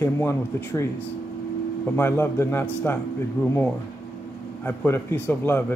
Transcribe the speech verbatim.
became one with the trees. But my love did not stop. It grew more. I put a piece of love